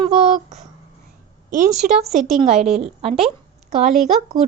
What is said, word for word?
work instead of sitting idol అంటే ఖాళీగా కూర్చో